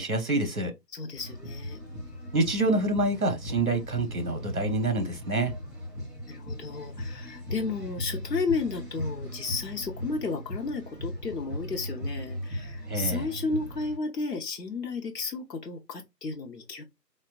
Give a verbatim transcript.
しやすいです。そうですよね。日常の振る舞いが信頼関係の土台になるんですね。なるほど。でも初対面だと実際そこまでわからないことっていうのも多いですよね。ええ。最初の会話で信頼できそうかどうかっていうのを見極